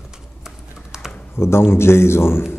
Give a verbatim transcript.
Vou dar um Jason.